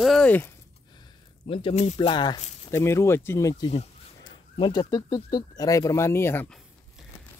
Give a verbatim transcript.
เอ้ยมันจะมีปลาแต่ไม่รู้ว่าจริงไม่จริงมันจะตึกตึกตึกอะไรประมาณนี้ครับ